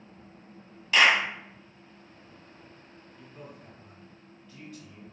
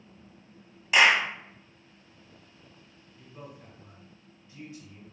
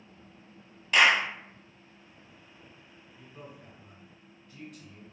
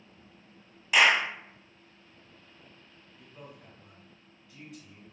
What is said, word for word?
You both got one. Due to you.